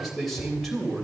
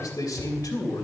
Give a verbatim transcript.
They seem to work.